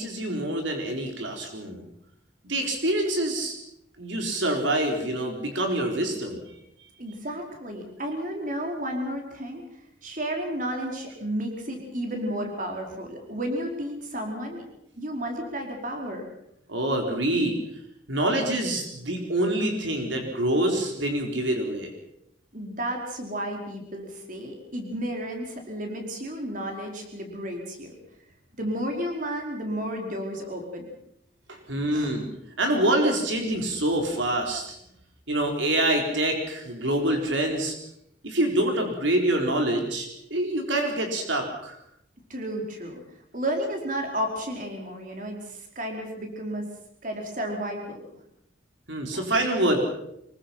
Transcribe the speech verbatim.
you more than any classroom. The experiences you survive, you know, become your wisdom. Exactly. And you know, one more thing, sharing knowledge makes it even more powerful. When you teach someone, you multiply the power. Oh, agreed. Knowledge is the only thing that grows when you give it away. That's why people say ignorance limits you, knowledge liberates you. The more you learn, the more doors open. Hmm. And the world is changing so fast. You know, A I, tech, global trends. If you don't upgrade your knowledge, you kind of get stuck. True, true. Learning is not option anymore, you know, it's kind of become a s- kind of survival. Hmm. So, final word.